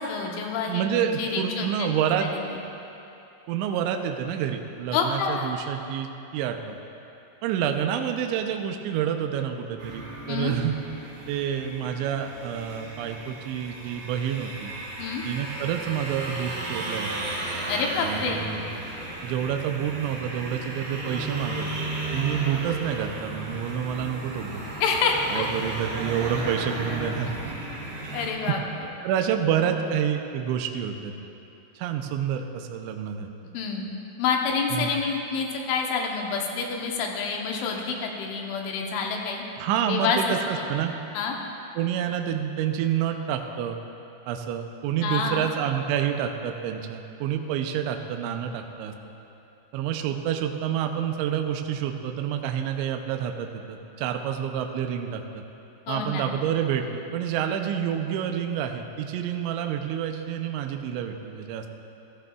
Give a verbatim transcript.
असतं जेव्हा म्हणजे हिटलरची रिंगटोन पूर्ण चेंज वरात झाली तर? पूर्ण वरात येते ना घरी. हो लग्नाच्या का? दिवसाची ती आठवण. पण लग्नामध्ये ज्या-ज्या गोष्टी घडत होत्या ना कुठेतरी, तर हं. ते माझ्या अ, बायकोची जी बहीण होती, हं. तिने खरंच माझा बूट चोरला होता. अरे बापरे! आणि जेवढ्याचा बूट नव्हता तेवढ्याचे ते ते पैसे मागत होते. मी बूटच नाही घातला मग. मी बोललो, "मला नको तो बूट." काय करू त्याचे एवढे पैसे कोण देणार? अरे बापरे! तर अशा बऱ्याच काही गोष्टी होत्या. छान सुंदर असं लग्न झालं. हं. मग आता रिंग हं. सेरेमनीचं काय झालं मग? बसले तुम्ही सगळे, मग शोधली का ती रिंग वगैरे झालं काही? हां, मग ते रिवाज कसं असतो. असतं ना, हां. कोणी आहे ना त्यां त्यांची नथ टाकतं असं. कोणी दुसऱ्याच हां. अंगठ्याही टाकतात त्यांच्या. कोणी पैसे टाकतं, नाणं टाकतं असं. तर मग शोधता-शोधता मग आपण सगळ्या गोष्टी शोधतो. तर मग काही ना काही आपल्याच हातात येतात. चार पाच लोकं आपली रिंग टाकतात. मग हो आपण ना. दाखवतो, "अरे भेटली." पण ज्याला जी योग्य रिंग आहे, तिची रिंग मला भेटली पाहिजे आणि माझी तिला भेटली पाहिजे असं.